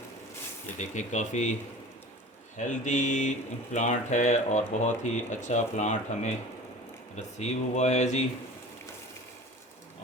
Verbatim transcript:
ये देखें काफ़ी हेल्दी प्लांट है और बहुत ही अच्छा प्लांट हमें रिसीव हुआ है जी।